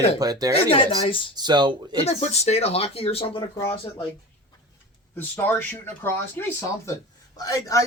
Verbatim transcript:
They put it there Isn't anyways. That nice? So Did they put State of Hockey or something across it? Like the star shooting across? Give me something. I, I